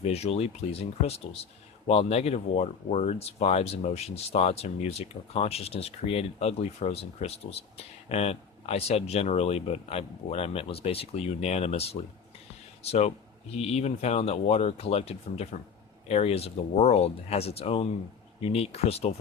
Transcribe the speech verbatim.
visually pleasing crystals, while negative words, vibes, emotions, thoughts, or music or consciousness created ugly frozen crystals. And I said generally, but I, what I meant was basically unanimously. So he even found that water collected from different areas of the world has its own unique crystal